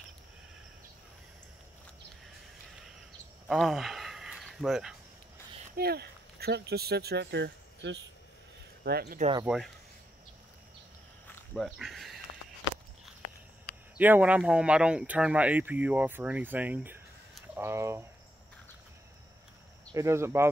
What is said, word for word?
Uh, but, yeah, truck just sits right there, just right in the driveway. But, yeah, when I'm home, I don't turn my A P U off or anything. Uh, it doesn't bother